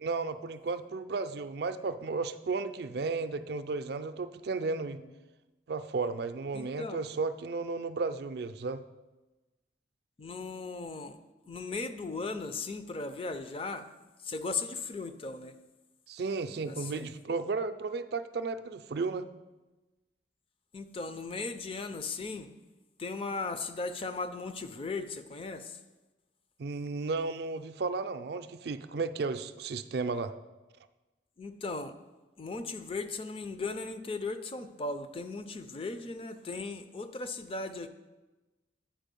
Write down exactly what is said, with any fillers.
Não, não, por enquanto para o Brasil. Mais pra, acho que para o ano que vem, daqui uns dois anos, eu estou pretendendo ir para fora, mas no momento é Então, só aqui no, no, no Brasil mesmo, sabe? no, no meio do ano, assim, pra viajar, você gosta de frio então, né? Sim, sim, com vídeo. Assim. Agora aproveitar que tá na época do frio, né? Então, no meio de ano, assim, tem uma cidade chamada Monte Verde, você conhece? Não, não ouvi falar não. Onde que fica? Como é que é o s- o sistema lá? Então, Monte Verde, se eu não me engano, é no interior de São Paulo. Tem Monte Verde, né? Tem outra cidade